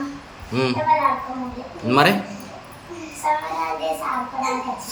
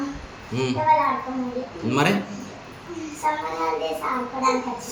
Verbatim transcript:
మరి